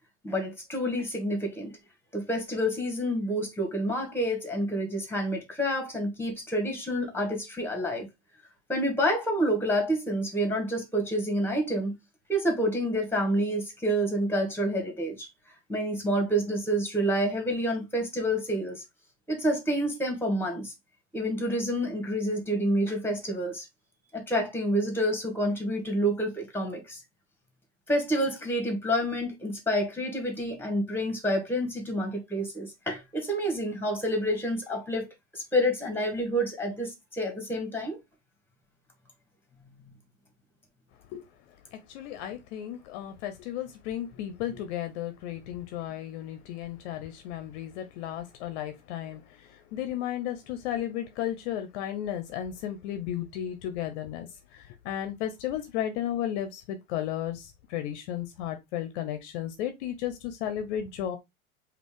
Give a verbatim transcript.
but it's truly significant. The festival season boosts local markets, encourages handmade crafts, and keeps traditional artistry alive. When we buy from local artisans, we are not just purchasing an item, we are supporting their families, skills, and cultural heritage. Many small businesses rely heavily on festival sales, which sustains them for months. Even tourism increases during major festivals, attracting visitors who contribute to local economics. Festivals create employment, inspire creativity, and brings vibrancy to marketplaces. It's amazing how celebrations uplift spirits and livelihoods at this at the same time. Actually, I think uh, festivals bring people together, creating joy, unity, and cherished memories that last a lifetime. They remind us to celebrate culture, kindness, and simply beauty, togetherness. And festivals brighten our lives with colors, traditions, heartfelt connections. They teach us to celebrate joy